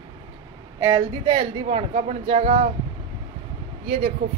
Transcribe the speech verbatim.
Healthy तो healthy बन का बन जाएगा। ये देखो